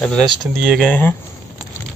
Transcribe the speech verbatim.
Rest दिए गए हैं।